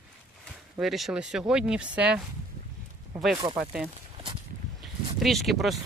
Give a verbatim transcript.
Вирішили сьогодні все викопати. Трішки